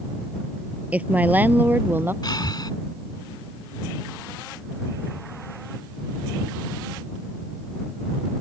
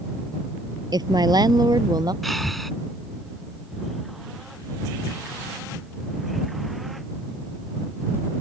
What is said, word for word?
If my landlord will not...